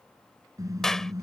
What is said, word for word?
(no speech)